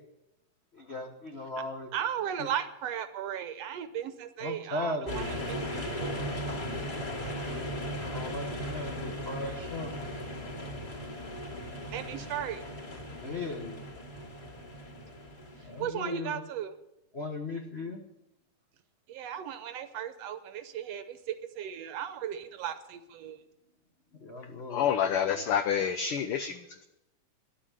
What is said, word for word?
You got, you know, already. I don't really like Crab Beret. I ain't been since they. Uh, the They be straight. Yeah. Which one you go to? One in Midfield. Yeah, I went when they first opened. That shit had me sick as hell. I don't really eat a lot of seafood. Yeah, I, I don't like all that sloppy ass shit. That shit was